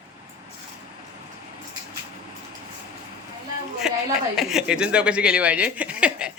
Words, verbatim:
इथून चौकशी केली पाहिजे.